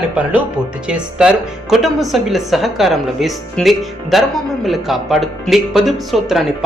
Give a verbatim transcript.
పనులు పూర్తి చేస్తారు. కుటుంబ సభ్యుల సహకారం లభిస్తుంది. ధర్మం మిమ్మల్ని కాపాడుతుంది. పొదుపు సూత్రాన్ని